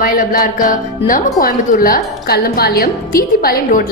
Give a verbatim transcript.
அவைலபிளா இருக்க நம்ம கோயம்புத்தூர்ல கல்லம்பாளையம் தீத்திப்பாளையம் ரோட்ல